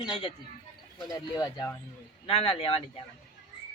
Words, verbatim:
નહીં જતી લેવા જવાની હોય. ના ના લેવાની જવાની